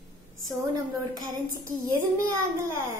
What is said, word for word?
So நம்மளோட கரன்சிக்கு எதுவுமே ஆகல.